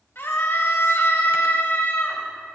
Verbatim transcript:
(no speech)